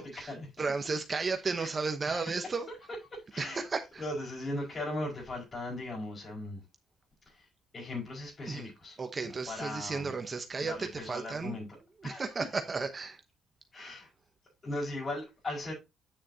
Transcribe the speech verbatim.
Ramsés, cállate, no sabes nada de esto. No, te estoy diciendo que a lo mejor te faltan, digamos, um, ejemplos específicos. Ok, entonces estás diciendo, Ramsés, cállate, te faltan... No, sí, igual, al ser